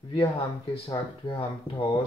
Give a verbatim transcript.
Wir haben gesagt, wir haben tausend